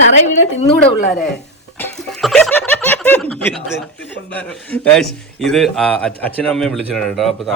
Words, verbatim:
തറ വീണ തിന്നൂടെ പിള്ളേരെ. ഇത് അച്ഛനും അമ്മയും വിളിച്ചിട്ടുണ്ട് കേട്ടോ. അപ്പൊ